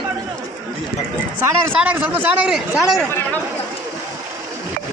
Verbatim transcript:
ಸಾಡಾಗ್ರಿ ಸಾಡಾಗ್ರಿ ಸ್ವಲ್ಪ ಸಾಡಾಗ್ರಿ ಸಾಡಾಗ್ರಿ